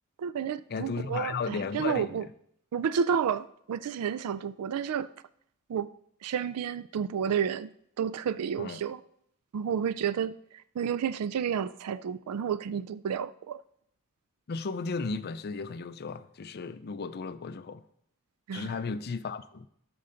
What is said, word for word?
但感觉研读书还读博要连真的我我贯一点。我不知道，我之前想读博，但是我身边读博的人都特别优嗯。秀，然后我会觉得要优秀成这个样子才读博，那我肯定读不了博。那说不定你本身也很优秀啊，就是如果读了博之后，只是还没有激发出。